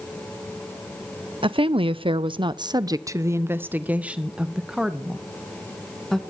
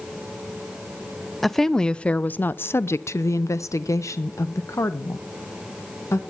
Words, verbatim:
A family affair was not subject to the investigation of the cardinal. A